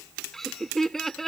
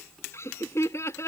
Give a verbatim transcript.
(no speech)